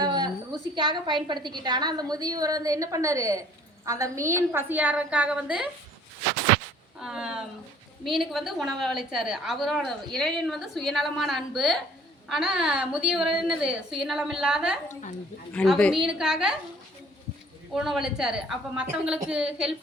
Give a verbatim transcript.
ருசிக்காக பயன்படுத்திக்கிட்டேன். ஆனால் அந்த முதியவர் வந்து என்ன பண்ணாரு, அந்த மீன் பசியாறதுக்காக வந்து மீனுக்கு வந்து உணவை அளித்தார். அவரோட இளைஞன் வந்து சுயநலமான அன்பு, ஆனால் முதியவர் என்னது சுயநலம் இல்லாத மீனுக்காக உணவளிச்சாரு. அப்போ மற்றவங்களுக்கு ஹெல்ப்